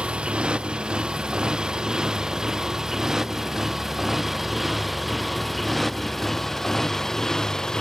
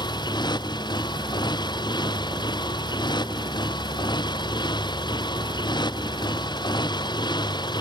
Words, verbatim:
(no speech)